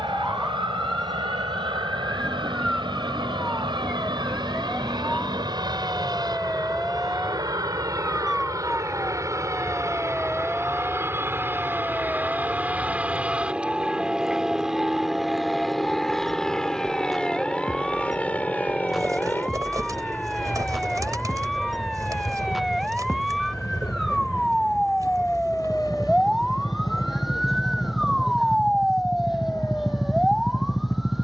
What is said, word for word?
(no speech)